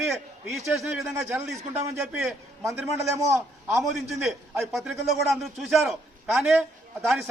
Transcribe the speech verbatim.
Registration విధంగా చర్యలు తీసుకుంటామని చెప్పి మంత్రిమండలి ఏమో ఆమోదించింది. అవి పత్రికల్లో కూడా అందరూ చూశారు. కానీ దాని